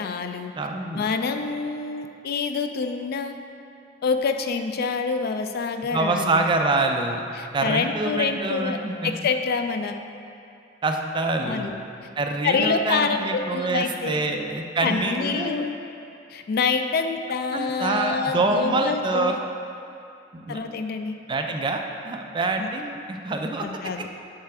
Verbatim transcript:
చాలు చాలు. మనం ఈదుతున్న ఒక చెంచాడు భవసాగరాలు. భవసాగరాలు. కరెంటు, కరెంటు రెంటు వ ఎక్సెట్రా మన కష్టాలు. చాలు. కర్రీలో కర్రీలో కారం కారమెక్కువేస్తే ఎక్కువైతే కన్నీళ్ళు కన్నీళ్ళు నైటంతా అంతా దోమలతో దోమలతో మ తర్వాతేంటండి? బ్యాటింగా? బ్యాటింగ్ కాదు. కాదు. కాదు.